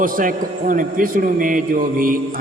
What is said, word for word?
पोषक और पिछड़ों में जो भी